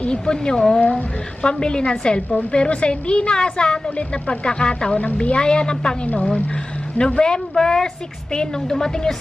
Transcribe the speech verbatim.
ipon yung pambili ng cellphone. Pero sa hindi naasahan ulit na pagkakataon ng biyaya ng Panginoon, November sixteen, nung dumating yung